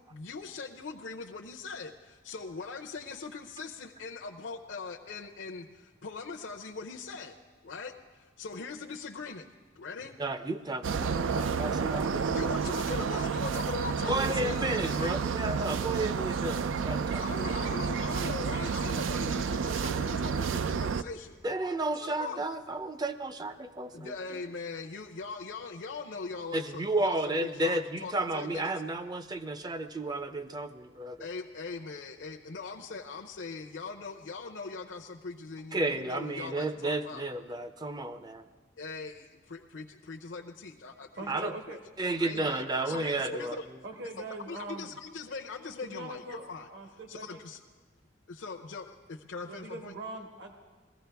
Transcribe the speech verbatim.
You said you agree with what he said. So what I'm saying is so consistent in, uh, in, in polemicizing what he said, right? So here's the disagreement. Ready? Nah, you talk. Go ahead and finish, bro. Go ahead and finish. That ain't no shot, Doc. I won't take no shot. Hey man, you y'all y'all y'all know y'all. It's you all that that you talking about me. I have not once taken a shot at you while I've been talking to you, bro. Hey, hey man, hey, no, I'm saying I'm saying y'all know y'all know y'all got some preachers in you. Okay, I mean that's that's yeah, Doc. Come on now. Hey. Pre preach, preachers like to teach. I, I, I don't. Okay. It ain't get done, dog. We ain't got to do it. Okay, guys. I'm just, I'm just making. I'm just making a point. You're fine. So, so, Joe, if can I finish my point?